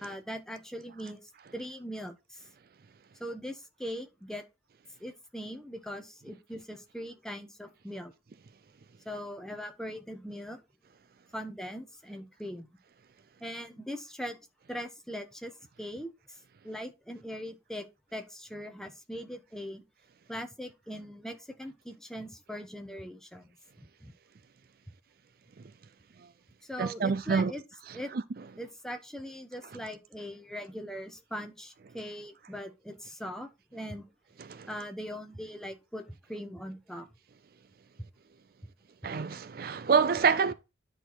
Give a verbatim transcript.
Uh, that actually means three milks. So this cake gets its name because it uses three kinds of milk. So evaporated milk, condensed, and cream. And this tre- tres leches cake's light and airy te- texture has made it a classic in Mexican kitchens for generations. That So it's sounds like so. it's it it's actually just like a regular sponge cake, but it's soft and uh, they only like put cream on top. Nice. Well, the second